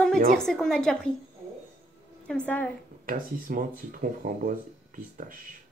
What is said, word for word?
Sans me dire ce qu'on a déjà pris. Comme ça. Ouais. Cassis, menthe, citron, framboise, pistache.